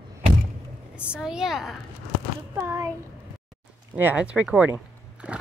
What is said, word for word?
So yeah, goodbye. Yeah, it's recording.